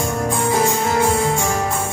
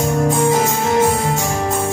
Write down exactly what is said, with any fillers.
(no speech)